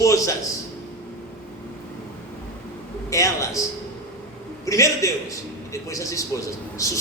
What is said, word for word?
esposas, elas, primeiro Deus, depois as esposas,